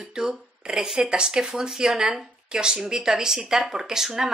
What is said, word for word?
YouTube, recetas que funcionan, que os invito a visitar porque es una